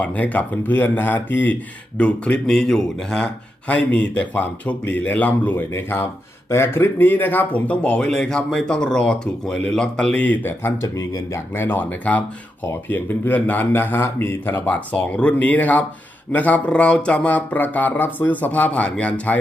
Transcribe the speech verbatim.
ให้กับเพื่อนๆนะฮะที่ดูคลิปนี้อยู่นะฮะให้มีแต่ความโชคดีและร่ำรวยนะครับแต่คลิปนี้นะครับผมต้องบอกไว้เลยครับไม่ต้องรอถูกหวยหรือลอตเตอรี่แต่ท่านจะมีเงินอย่างแน่นอนนะครับขอเพียงเพื่อนๆนั้นนะฮะมีธนบัตรสองรุ่นนี้นะครับนะครับเราจะมาประกาศรับซื้อสภาพผ่านงานใช้